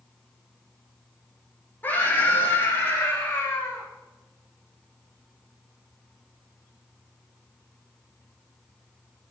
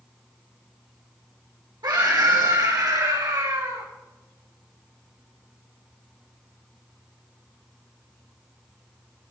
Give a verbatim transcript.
(no speech)